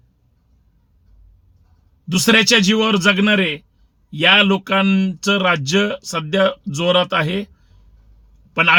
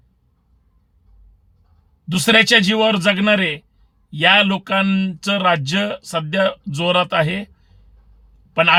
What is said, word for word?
दुसऱ्याच्या जीवावर जगणारे या लोकांचं राज्य सध्या जोरात आहे. पण